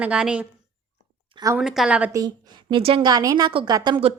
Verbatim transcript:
అనగానే, అవును కళావతి, నిజంగానే నాకు గతం గుర్తు